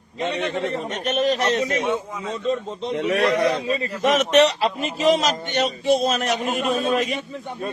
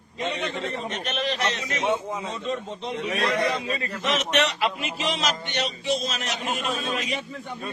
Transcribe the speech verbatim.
আপুনি কিয় মাত কিয় কোৱা নাই আপুনি যদি অনুৰাগী